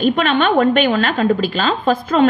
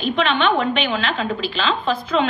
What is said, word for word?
இப்போ நம்ம one by ஒன்னா கண்டுபிடிக்கலாம். ஃபர்ஸ்ட் ரோம்ல